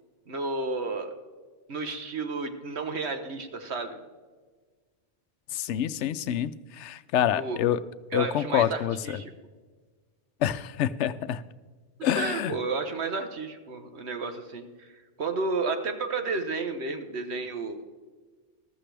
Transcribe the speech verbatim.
no, no estilo não realista, sabe? Sim, sim, sim. Cara, eu, Tipo, eu eu acho mais concordo com você. artístico. É, pô, eu acho mais artístico o negócio assim. Quando, até para desenho mesmo, desenho.